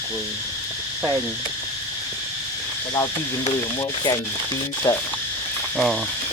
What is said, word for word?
rồi sen cái đào chi chúng tôi mua chèn tí sợ ờ